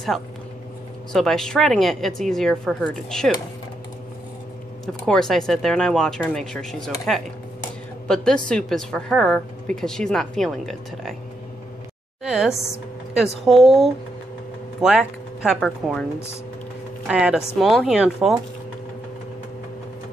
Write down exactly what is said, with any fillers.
help. So by shredding it, it's easier for her to chew. Of course, I sit there and I watch her and make sure she's okay. But this soup is for her because she's not feeling good today. This is whole black peppercorns. I add a small handful.